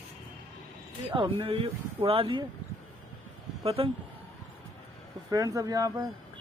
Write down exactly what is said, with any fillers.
हमने ये उड़ा लिए पतंग। तो फ्रेंड्स अब यहाँ पर